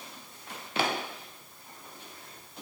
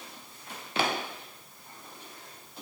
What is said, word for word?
(no speech)